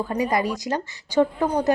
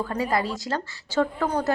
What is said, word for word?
ওখানে দাঁড়িয়েছিলাম ছোট্ট মতো